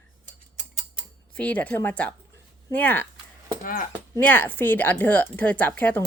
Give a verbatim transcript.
ฟีเดี๋ยวเธอมาจับเนี่ยเนี่ยฟีเดี๋ยวเธอเธอจับแค่ตรง